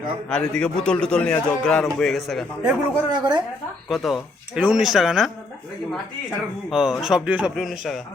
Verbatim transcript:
আর এদিকে বোতল টোতল নিয়ে ঝগড়া আরম্ভ হয়ে গেছে। এগুলো কত টাকা করে? কত? এটা উনিশ টাকা না? ও সবটিও সবটি উনিশ টাকা।